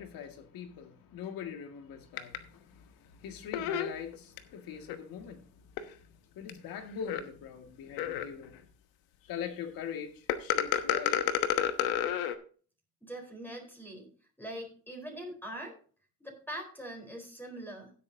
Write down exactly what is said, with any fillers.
sacrifice of people. Nobody remembers why. History highlights the face of the moment, but its backbone is the ground behind the event. Collective courage shapes reality. Definitely. Like, even in art, the pattern is similar.